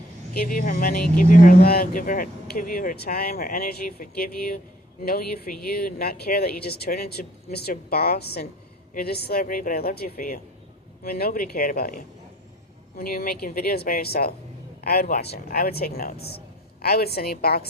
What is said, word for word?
give you her money, give you her love, give her, give you her time, her energy, forgive you, know you for you, not care that you just turned into Mister Boss and you're this celebrity, but I loved you for you. When nobody cared about you. When you were making videos by yourself, I would watch them. I would take notes. I would send you boxes.